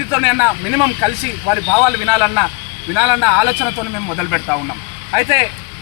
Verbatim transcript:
తోనైనా minimum కలిసి వారి భావాలు వినాలన్న వినాలన్న ఆలోచనతో మేము మొదలు పెడతా ఉన్నాం. అయితే